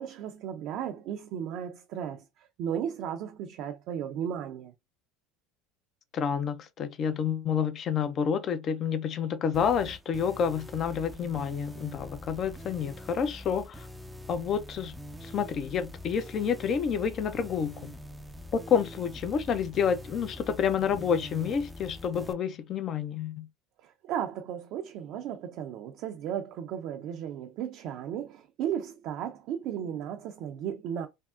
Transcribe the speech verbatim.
расслабляет и снимает стресс, но не сразу включает твое внимание. Странно, кстати. Я думала вообще наоборот. Это мне почему-то казалось, что йога восстанавливает внимание. Да, оказывается, нет. Хорошо. А вот э, смотри, я- если нет времени выйти на прогулку, в таком случае можно ли сделать ну, что-то прямо на рабочем месте, чтобы повысить внимание? Да, в таком случае можно потянуться, сделать круговые движения плечами или встать и переминаться с ноги на